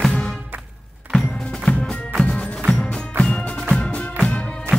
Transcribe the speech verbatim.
(no speech)